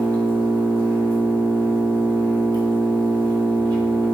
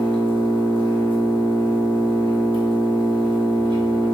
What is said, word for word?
(no speech)